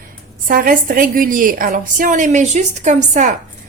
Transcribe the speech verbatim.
ça reste régulier. Alors, si on les met juste comme ça